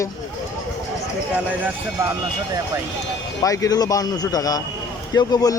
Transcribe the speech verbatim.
পাইকারি হলো বাউন্নশো টাকা। কেউ কেউ বললে